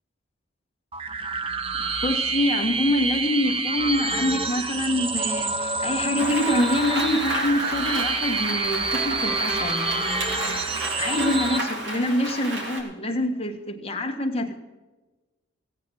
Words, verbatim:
بُصّي عمومًا لازم يكون عندِك مثلًا زي أي حاجة تيجي تعمليها لازم يكون عندِك صبر واحد يمسكِك في الفشل. عادي معلش كلنا بنفشل ونقوم، لازم ت تبقي عارفة أنتِ هت